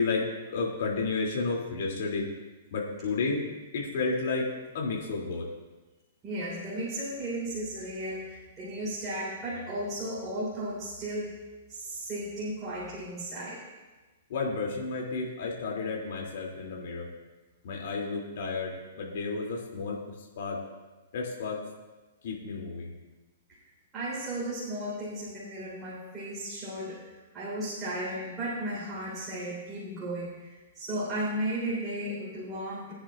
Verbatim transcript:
like a continuation of yesterday, but today it felt like a mix of both. Yes, the mixed feelings is real. The news start, but also all thoughts still sitting quietly inside. While brushing my teeth, I started at myself in the mirror. My eyes looked tired, but there was a small spark. That sparks keep me moving. I saw the small things in the mirror. My face showed I was tired, but my heart said, keep going. So I made a day with warmth